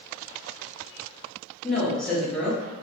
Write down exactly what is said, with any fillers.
"No," said the girl.